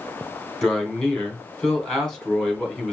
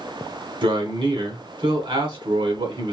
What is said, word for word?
Drawing near, Phil asked Roy what he was